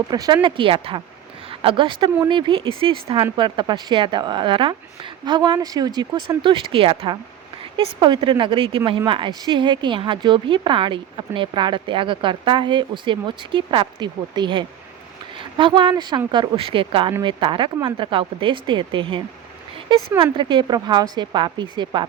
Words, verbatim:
प्रसन्न किया था। अगस्त्य मुनि भी इसी स्थान पर तपस्या द्वारा भगवान शिव जी को संतुष्ट किया था। इस पवित्र नगरी की महिमा ऐसी है कि यहाँ जो भी प्राणी अपने प्राण त्याग करता है उसे मोक्ष की प्राप्ति होती है। भगवान शंकर उसके कान में तारक मंत्र का उपदेश देते हैं। इस मंत्र के प्रभाव से पापी से पापी